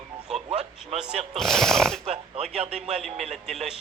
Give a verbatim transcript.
What? Je m'en sers pour n'importe quoi. Regardez-moi allumer la téloche.